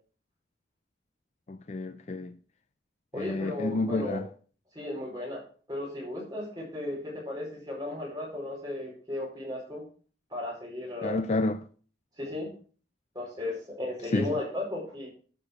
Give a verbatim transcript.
Ok, ok. Oye, Eh, es pero muy buena. bueno, sí, es muy buena. Pero si gustas, ¿qué te, qué te parece si hablamos al rato? No sé qué opinas tú para seguir. Claro, claro. Sí, sí. Entonces, eh, seguimos Sí. al rato y